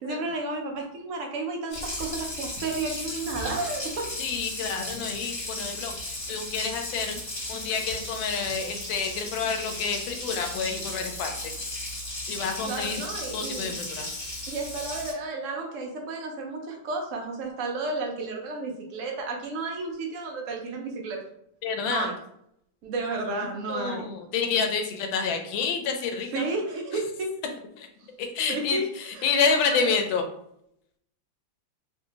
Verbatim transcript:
Yo siempre le digo a mi papá, es que en Maracaibo hay tantas cosas que hacer y aquí no hay nada. Sí, claro, ¿no? Y por ejemplo, tú quieres hacer, un día quieres comer, este, quieres probar lo que es fritura, puedes ir por varias partes. Y vas a conseguir claro, no, todo y, tipo de fritura. Y está la vereda del lago, que ahí se pueden hacer muchas cosas. O sea, está lo del alquiler de las bicicletas. Aquí no hay un sitio donde te alquilen bicicletas. ¿De verdad? No. De verdad, no. no. Tienes que llevarte bicicletas de aquí y te haces rica. Sí. y, y de emprendimiento.